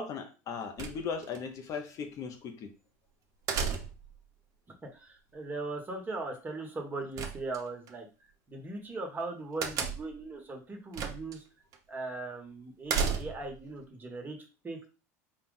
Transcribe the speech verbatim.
How can uh, individuals identify fake news quickly? There was something I was telling somebody yesterday. I was like, the beauty of how the world is going. You know, some people will use um A I, you know, to generate fake